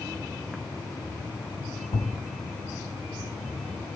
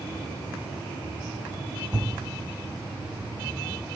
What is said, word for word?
(no speech)